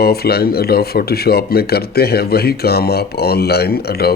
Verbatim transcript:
offline adobe Photoshop में करते हैं वही काम आप ऑनलाइन एडोब